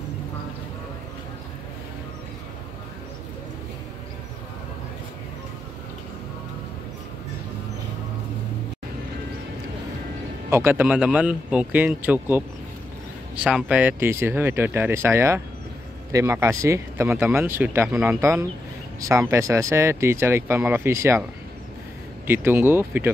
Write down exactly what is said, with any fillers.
Oke teman-teman, mungkin cukup sampai di sini video dari saya. Terima kasih teman-teman sudah menonton sampai selesai di channel Iqbal Mal Official. Ditunggu video